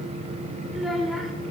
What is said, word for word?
Lola.